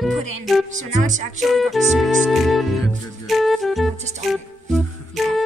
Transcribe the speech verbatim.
put in. So now it's actually got space. Good, good, good. Just on it.